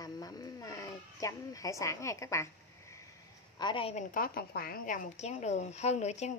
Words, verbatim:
Mắm chấm hải sản hay các bạn. Ở đây mình có tầm khoảng gần một chén đường, hơn nửa chén